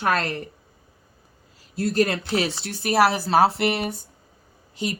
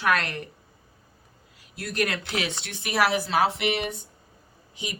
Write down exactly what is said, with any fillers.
Try it. You getting pissed. You see how his mouth is? He